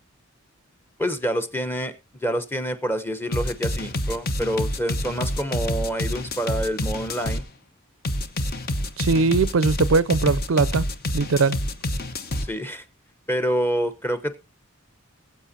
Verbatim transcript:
Pues ya los tiene, ya los tiene, por así decirlo, G T A cinco, pero se- son más como add-ons para el modo online. Sí, pues usted puede comprar plata, literal. Sí, pero creo que